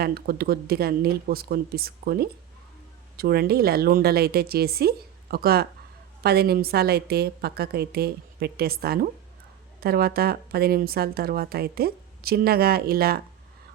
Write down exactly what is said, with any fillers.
కొద్ది కొద్దిగా నీళ్ళు పోసుకొని పిసుక్కొని చూడండి ఇలా లుండలు అయితే చేసి ఒక పది నిమిషాలు అయితే పక్కకైతే పెట్టేస్తాను. తర్వాత పది నిమిషాల తర్వాత అయితే చిన్నగా ఇలా